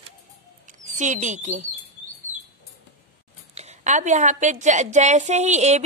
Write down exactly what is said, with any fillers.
C D की। अब यहाँ पे जैसे ही ए